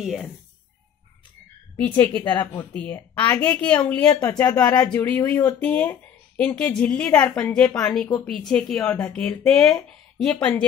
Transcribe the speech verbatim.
है, पीछे की तरफ होती है। आगे की उंगलियां त्वचा द्वारा जुड़ी हुई होती हैं। इनके झिल्लीदार पंजे पानी को पीछे की ओर धकेलते हैं। ये पंजे